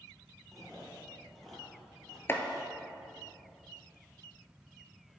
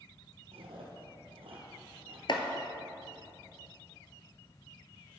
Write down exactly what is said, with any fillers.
(no speech)